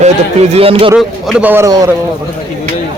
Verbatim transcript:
এটা ফ্রিজিয়ান গরু। ওরে বাবা রে বাবা রে বাবা।